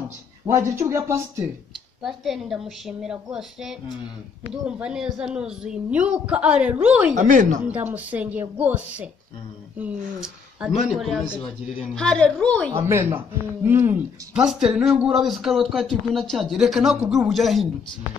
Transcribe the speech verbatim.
wagira icyo ubwira pasiteri pasiteri ndamushimira rwose ndumva neza nuzuye imyuka aleluya amina ndamusengeye rwose Imana ikomeze bagirire neza haleluya amena pasiteri niwe ngura bizi ko twari turi kwina cyage reka nakubwira ubujya yahindutse